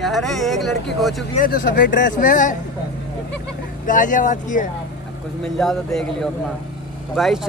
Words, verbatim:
यार एक लड़की खो चुकी है जो सफेद ड्रेस में है, गाजियाबाद की है। कुछ मिल जाए तो देख लियो अपना। गाइस